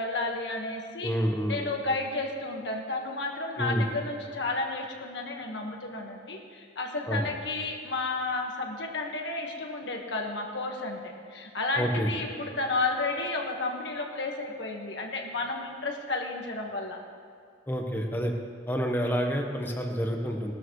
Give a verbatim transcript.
వెళ్ళాలి అనేసి హ్మ్. నేను గైడ్ చేస్తూ ఉంటాను. తను మాత్రం నా హ్మ్. దగ్గర నుంచి చాలా నేర్చుకుందని నేను నమ్ముతున్నానండి. అసలు ఓకే. తనకి మా సబ్జెక్ట్ అంటేనే ఇష్టం ఉండేది కాదు. మా కోర్స్ అంటే. ఓకే. అలాంటిది ఇప్పుడు తను ఆల్రెడీ ఒక కంపెనీలో ప్లేస్ అయిపోయింది. అంటే మనం ఇంట్రెస్ట్ కలిగించడం వల్ల. ఓకే. అదే. అవునండి. అలాగే కొన్నిసార్లు జరుగుతుంటుంది.